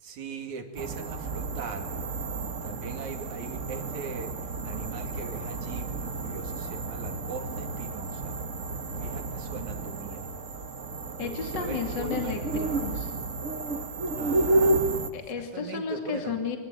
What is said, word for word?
Si empiezan a flotar, también hay, hay este animal que ves allí, curioso, se llama langosta espinosa. Fíjate su anatomía. Ellos también son eléctricos. Ah, estos son los que son